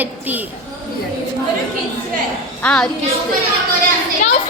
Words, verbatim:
എത്തി. ആ ഒരു കിസ്.